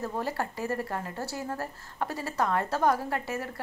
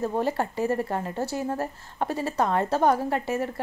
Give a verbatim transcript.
ഇതുപോലെ കട്ട് ചെയ്തെടുക്കുകയാണ് കേട്ടോ ചെയ്യുന്നത്. അപ്പോൾ ഇതിൻ്റെ താഴത്തെ ഭാഗം കട്ട് ചെയ്തെടുക്കുക